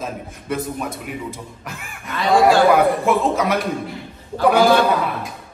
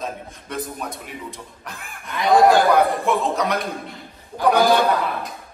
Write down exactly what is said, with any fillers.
bese kungatholi lutho. Hayi, because ugamanxini. Ugamanxini.